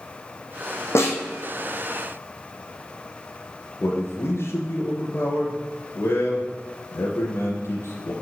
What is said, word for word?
What if we should be overpowered? Well, every man keeps one.